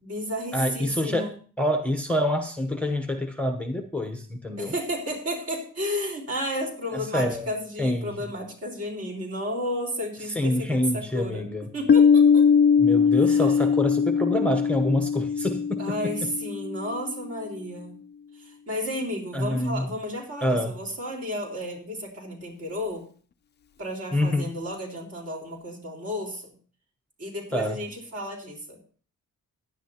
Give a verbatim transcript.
Ah, isso já, Bizarricíssimo. ó, isso é um assunto que a gente vai ter que falar bem depois, entendeu? Ai, as É sério. problemáticas de Rende. problemáticas de anime. Nossa, eu tinha Sim, esquecido de rende, Sakura. amiga. Meu Deus do céu, Sakura é super problemático em algumas coisas. Ai, sim, nossa, Maria. Mas, hein, amigo, vamos falar, Ai. vamos já falar disso. Eu Ah, vou só ali, é, ver se a carne temperou, para já fazendo uhum, logo adiantando alguma coisa do almoço, e depois a tá. gente fala disso.